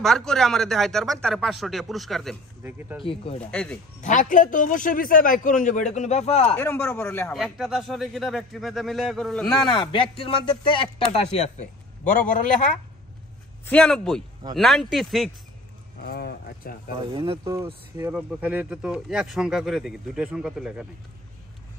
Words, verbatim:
বার করে আমারে দেখাইতে পারবেন তারে পাঁচশো টাকা পুরস্কার দেব। দেখি তো কি কইরা এই যে থাকলে তো অবশ্যই বিষয় ভাই করুন যে এটা কোন ব্যাপার এরকম বড় বড় লেখা ভাই একটা দাসরে কিনা ব্যক্তির মধ্যে মিলে করো না না ব্যক্তির মধ্যে তে একটা দাসি আছে বড় বড় লেখা ছিয়ানব্বই छियानवे আচ্ছা এনে তো ছিয়ানব্বই খালি এটা তো এক সংখ্যা করে দেখি দুটো সংখ্যা তো লেখা নাই